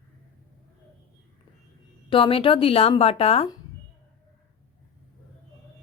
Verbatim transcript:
tomato দিলাম বাটা,